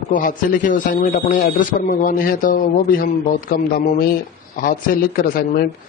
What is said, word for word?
को हाथ से लिखे असाइनमेंट अपने एड्रेस पर मंगवाने हैं तो वो भी हम बहुत कम दामों में हाथ से लिख कर असाइनमेंट